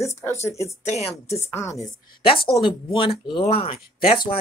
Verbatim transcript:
This person is damn dishonest. That's all in one line. That's why